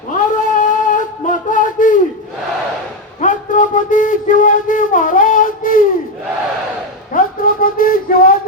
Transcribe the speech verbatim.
भारत माता की छत्रपती शिवाजी महाराज की छत्रपती शिवाजी